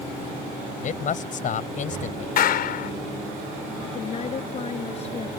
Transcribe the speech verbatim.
It must stop instantly.